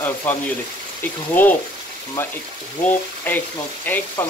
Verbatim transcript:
uh, van jullie. Ik hoop, maar ik hoop echt, want echt van